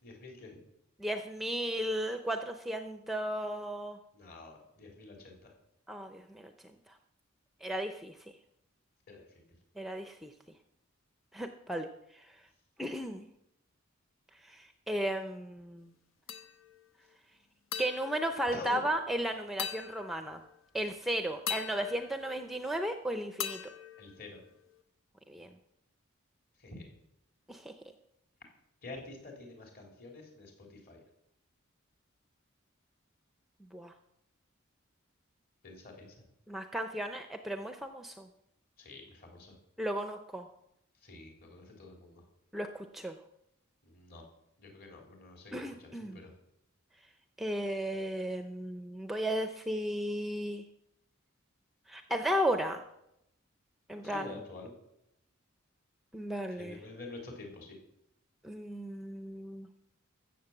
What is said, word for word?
¿diez mil qué? diez mil cuatrocientos. No, diez mil ochenta. Oh, diez mil ochenta. Era difícil. Era difícil. Era difícil. Vale. Em, ¿Qué número faltaba en la numeración romana? ¿El cero, el novecientos noventa y nueve o el infinito? El cero. Muy bien. Jeje. ¿Qué artista tiene más canciones en Spotify? Buah. Piensa, piensa. Más canciones, eh, pero es muy famoso. Sí, muy famoso. Lo conozco. Sí, lo conoce todo el mundo. Lo escucho. No, yo creo que no, no sé qué escuchas tú, pero. Eh, voy a decir. Es de ahora. En Sí, plan. actual. Sí, Vale. es de nuestro tiempo, sí. Mm,